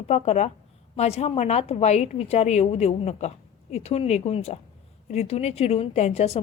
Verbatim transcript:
कृपा करा, माझ्या मनात वाईट विचार येऊ देऊ नका. इथून निघून जा. ऋतूने चिडून त्यांच्यासमोर